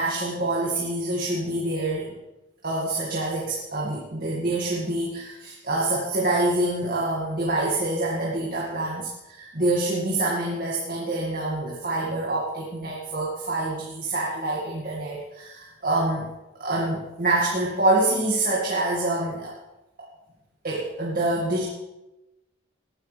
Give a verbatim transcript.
national policies should be there, uh, such as ex- uh, there there should be uh, subsidizing um, devices and the data plans. There should be some investment in um, the fiber optic network, five G, satellite internet, um, um, national policies such as um, eh, the dig-